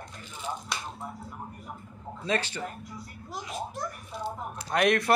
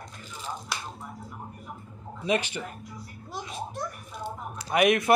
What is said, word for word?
next iPhone